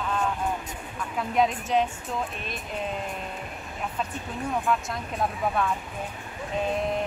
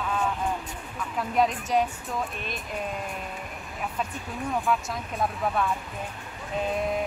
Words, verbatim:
a, a cambiare il gesto e, eh, e a far sì che ognuno faccia anche la propria parte. Eh,